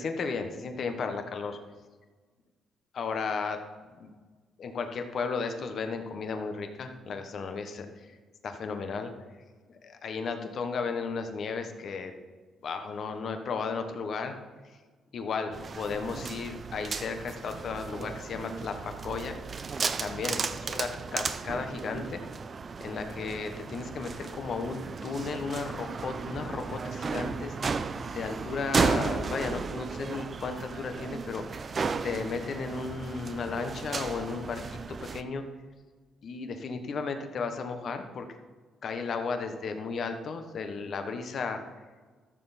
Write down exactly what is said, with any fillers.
Se siente bien, se siente bien para la calor. Ahora, en cualquier pueblo de estos venden comida muy rica, la gastronomía está, está fenomenal. Ahí en Alto Tonga venden unas nieves que, wow, no, no he probado en otro lugar. Igual, podemos ir ahí cerca, está otro lugar que se llama Tlapacoya, también es una cascada gigante en la que te tienes que meter como a un túnel, unas rocotas, unas rocotas gigantes de altura, vaya, no, no sé cuánta altura tiene, pero te meten en una lancha o en un barquito pequeño y definitivamente te vas a mojar porque cae el agua desde muy alto, de la brisa